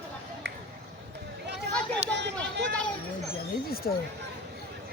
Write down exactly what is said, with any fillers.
Visto?